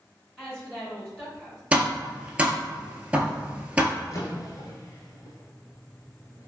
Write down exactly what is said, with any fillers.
As for that old duck house